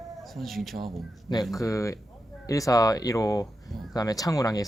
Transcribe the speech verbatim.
선수 진짜 하고. 네, 그 일사일오 그다음에 창우랑